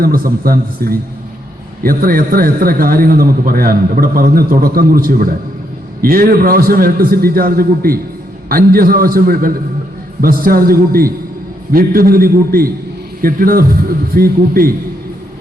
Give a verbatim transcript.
നമ്മുടെ സംസ്ഥാനത്തെ സ്ഥിതി എത്ര എത്ര എത്ര കാര്യങ്ങൾ നമുക്ക് പറയാനുണ്ട്. ഇവിടെ പറഞ്ഞ് തുടക്കം കുറിച്ച് ഇവിടെ ഏഴ് പ്രാവശ്യം ഇലക്ട്രിസിറ്റി ചാർജ് കൂട്ടി, അഞ്ച് പ്രാവശ്യം ബസ് ചാർജ് കൂട്ടി, വീട്ടുനികുതി കൂട്ടി, കെട്ടിട ഫീ കൂട്ടി,